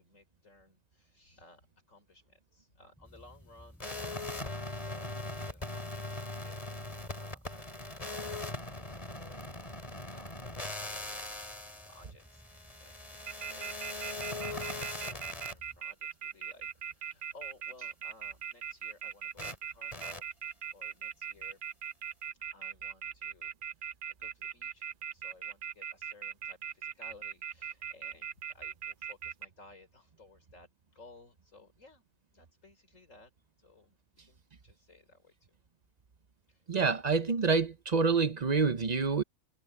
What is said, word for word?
midterm uh, accomplishments. Uh, on the long run, projects, projects will be like, oh well, uh, next year I want to go to the carnival, or next year I want to uh, go to the beach, so I want to get a certain type of physicality, and I will focus my diet towards that goal. So yeah, that's basically that. So you can just say it that way too. Yeah, I think that I totally agree with you.